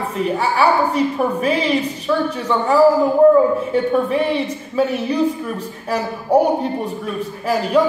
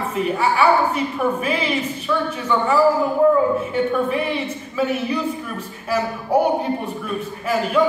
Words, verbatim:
apathy. Apathy pervades churches around the world. It pervades many youth groups and old people's groups and young